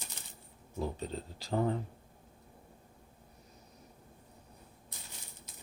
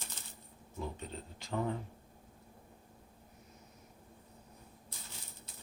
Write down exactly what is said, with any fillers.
a little bit at a time.